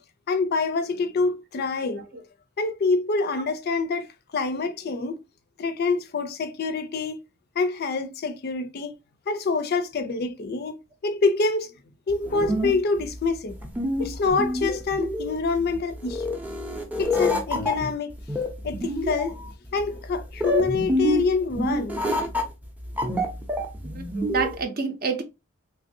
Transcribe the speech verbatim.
and biodiversity to thrive. When people understand that climate change threatens food security and health security and social stability, it becomes impossible to dismiss it. It's not just an environmental issue, it's an economic, ethical, and cu- humanitarian one. Mhm. That ethi-